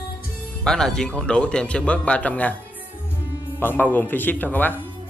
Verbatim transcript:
Bác nào chuyển không đủ thì em sẽ bớt ba trăm ngàn, vẫn bao gồm phí ship cho các bác.